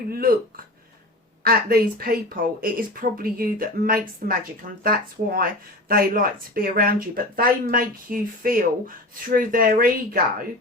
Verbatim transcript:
look at these people, it is probably you that makes the magic, and that's why they like to be around you. But they make you feel through their ego